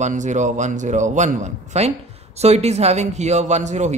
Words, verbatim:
one zero one zero one one. Fine. So it is having here one zero here.